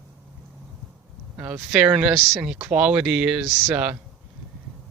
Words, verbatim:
uh, fairness and equality is uh,